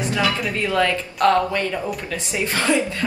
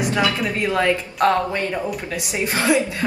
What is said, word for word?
It's not gonna be like a way to open a safe like that.